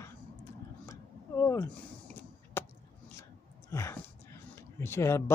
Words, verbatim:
Oh. It's a